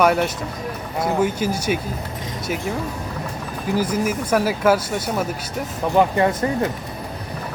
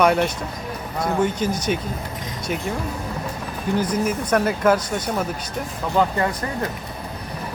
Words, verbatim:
paylaştım. Ha. Şimdi bu ikinci çekim, çekimim. Dün izinliydim. Seninle karşılaşamadık işte. Sabah gelseydin.